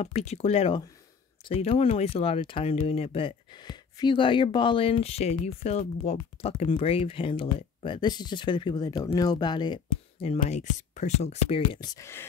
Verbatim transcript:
piccicoletto. So you don't want to waste a lot of time doing it, but if you got your ball in, shit, you feel well, fucking brave, handle it. But this is just for the people that don't know about it, in my ex personal experience.